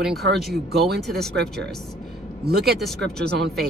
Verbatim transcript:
would encourage you, go into the scriptures, look at the scriptures on faith.